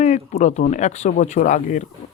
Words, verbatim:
অনেক পুরাতন, একশো বছর আগের।